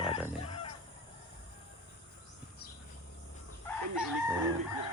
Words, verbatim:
Para niya. So,